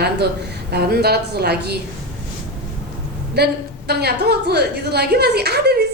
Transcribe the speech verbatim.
tuh ntar terus lagi dan ternyata waktu itu lagi masih ada di